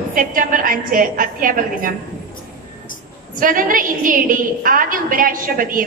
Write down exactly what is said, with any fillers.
September അഞ്ച് അധ്യാപക ദിനം. സ്വതന്ത്ര ഇന്ത്യയുടെ ആദ്യ ഉപരാഷ്ട്രപതിയും